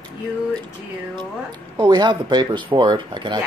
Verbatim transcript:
You do... Well, we have the papers for it. I can actually...